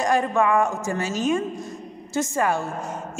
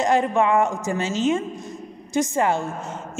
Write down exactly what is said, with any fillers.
أربعة وثمانين تساوي